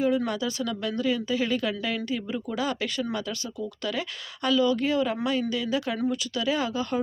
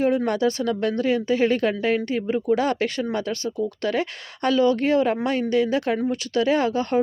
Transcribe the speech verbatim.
ಅವಳನ್ನ ಮಾತಾಡ್ಸೋಣ ಬಂದ್ರಿ ಅಂತ ಹೇಳಿ ಗಂಡ ಹೆಂಡತಿ ಇಬ್ಬರು ಕೂಡ ಅಪೇಕ್ಷನ್ ಮಾತಾಡ್ಸೋಕೆ ಹೋಗ್ತಾರೆ. ಅಲ್ಲಿ ಹೋಗಿ ಅವ್ರ ಅಮ್ಮ ಹಿಂದೆಯಿಂದ ಕಣ್ಣು ಮುಚ್ಚುತ್ತಾರೆ. ಆಗ